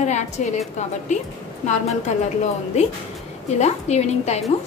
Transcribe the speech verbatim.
Add చేయలేదు కాబట్టి normal కలర్లో ఉంది. ఇలా ఈవినింగ్ టైము